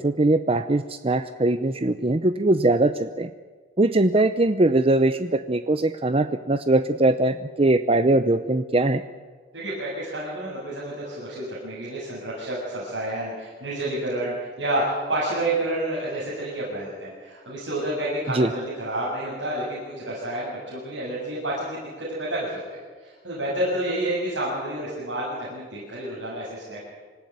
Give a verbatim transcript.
बच्चों के लिए पैकेज्ड स्नैक्स खरीदने शुरू किए हैं क्योंकि वो ज़्यादा चलते हैं। मुझे चिंता है कि इन प्रिजर्वेशन तकनीकों से खाना कितना सुरक्षित रहता है, इनके फायदे और जोखिम क्या हैं? देखिए, पैकेट खाना को ना लंबे समय तक सुरक्षित रखने के लिए संरक्षक रसायन, निर्जलीकरण या पाश्चुराइकरण जैसे तरीके अपनाए जाते हैं। अब इससे होता क्या है कि जी। खाना जल्दी खराब नहीं होता, लेकिन कुछ रसायन बच्चों के लिए एलर्जी या पाचन की दिक्कतें पैदा कर सकते हैं। तो बेहतर तो यही है कि सामग्री और इस्तेमाल की तकनीक देखकर ही रोजाना ऐसे स्नैक